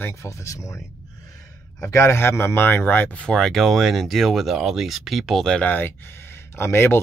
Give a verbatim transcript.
thankful this morning. I've got to have my mind right before I go in and deal with all these people that I, I'm able